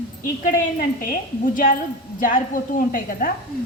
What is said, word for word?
ఇక్కడ ఏంటంటే భుజాలు జారిపోతూ ఉంటాయి కదా,